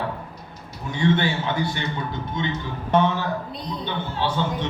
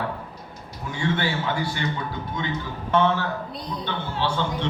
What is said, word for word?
உன் இருதயம் அதிசயப்பட்டு பூரிக்கும் கூட்டம் வசந்து